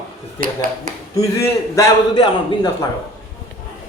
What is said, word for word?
ঠিক আছে তুই যদি যাইব যদি আমার বিন্দাস লাগাও